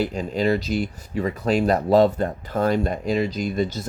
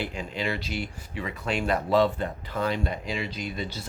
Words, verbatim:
and energy. You reclaim that love, that time, that energy, the just